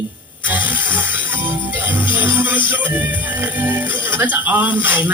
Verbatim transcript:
ก็จะอ้อมไป